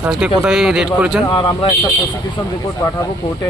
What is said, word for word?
আজকে কোথায় রেড করেছেন? আর আমরা একটা প্রসিকিউশন রিপোর্ট পাঠাবো কোর্টে।